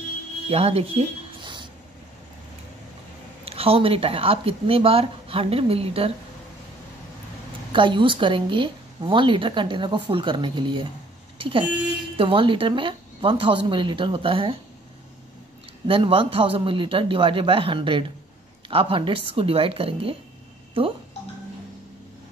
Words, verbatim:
यहाँ देखिए how many time, आप कितने बार हंड्रेड मिलीलीटर का यूज करेंगे वन लीटर कंटेनर को फुल करने के लिए। ठीक है, तो वन लीटर में वन थाउजेंड मिलीलीटर होता है, then one thousand millilitre divided by hundred, आप हंड्रेड को डिवाइड करेंगे तो